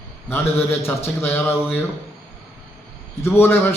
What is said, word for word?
നാളിതുവരെ ചർച്ചയ്ക്ക് തയ്യാറാവുകയോ ഇതുപോലെ